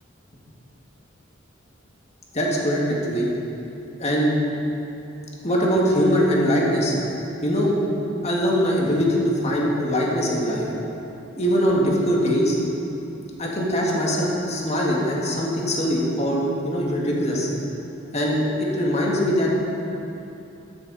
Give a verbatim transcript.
That's correct, actually. And what about humor and lightness? You know, I love my ability to find lightness in life. Even on difficult days, I can catch myself smiling at something silly or you know ridiculous, and it reminds me that